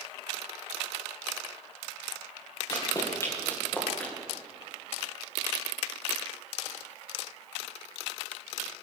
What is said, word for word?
(no speech)